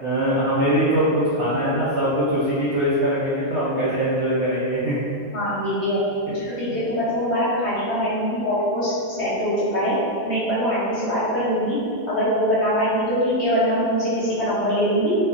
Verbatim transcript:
अ, हमें भी तो कुछ खाना है ना, सब कुछ उसी की चॉइस का रखेंगे तो हम कैसे एंजॉय करेंगे। हाँ ये भी है। चलो ठीक है, तो मतलब हमारा खाने का मेन्यू भी ऑलमोस्ट सेट हो चुका है। मैं एक बार वो आंटी से बात कर लूंगी, अगर वो बना पाएंगी तो ठीक है, वरना मैं उनसे किसी का नंबर ले लूंगी।